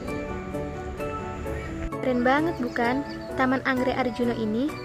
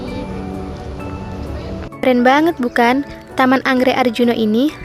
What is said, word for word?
Keren banget bukan? Taman Anggrek Arjuna ini